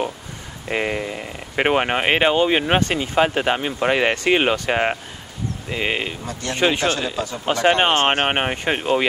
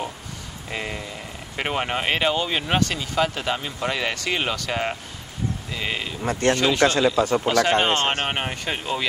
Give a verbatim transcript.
Eh, pero bueno, era obvio, no hace ni falta también por ahí decirlo, o sea... Eh, Matías yo, nunca yo, se le pasó por o la sea, cabeza. No, no, no, yo obviamente...